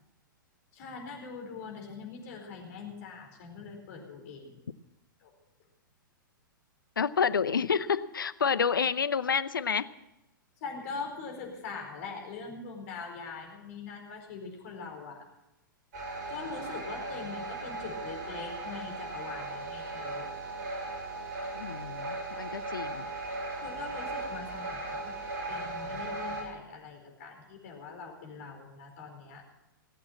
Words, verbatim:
ฉันน่ะดูดวงแต่ฉันยังไม่เจอใครแม่นจ้าฉันก็เลยเปิดดูเองจบแล้วเปิดดูเองเปิดดูเองนี่ดูแม่นใช่ไหมฉันก็คือศึกษาแหละเรื่องดวงดาวย้ายนู่นนี่นั่นว่าชีวิตคนเราอ่ะก็รู้สึกว่าตัวเองมันก็เป็นจุดเล็กๆในจักรวาลนี้ไงเธออืมมันก็จริงเธอก็รู้สึกมาเสมอว่าตัวเองไม่ได้ยิ่งใหญ่อะไรกับการที่แบบว่าเราเป็นเรานะตอนเนี้ย